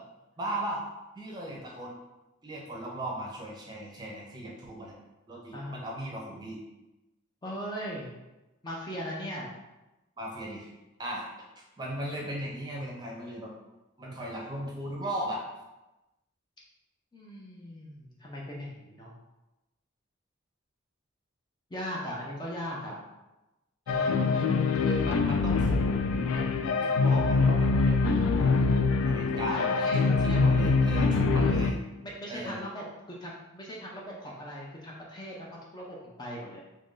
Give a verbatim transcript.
บ้าป่ะพี่เคยตะโกนเรียกคนรอบๆมาช่วยแชร์แชร์แท็กซี่กับทูบเลยรถจริงมันเอามีดมาขู่พี่เอ้ยมาเฟียนะเนี่ยมาเฟียดิอ่ะมันมันเลยเป็นอย่างนี้ไงเมืองไทยมันเลยแบบมันถอยหลังลงทูทุกรอบอ่ะอืมทำไมเป็นอย่างนี้เนาะยากอ่ะอันนี้ก็ยากอ่ะมันมันต้องบอกการให้ที่มันเลยไม่ไม่ใช่ทั้งระบบคือทั้งไม่ใช่ทั้งระบบของอะไรคือทั้งประเทศแล้วก็ทุกระบบมันไปหมดเลย